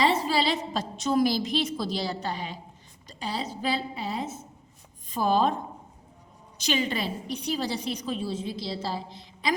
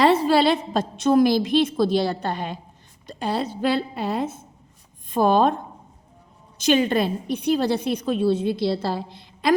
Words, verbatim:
As well as बच्चों में भी इसको दिया जाता है, तो as well as for children, इसी वजह से इसको यूज भी किया जाता है।